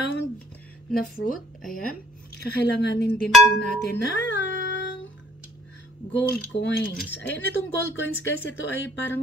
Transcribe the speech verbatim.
Round na fruit. Ayan. Kakailanganin din po natin ng gold coins. Ayan, itong gold coins guys, ito ay parang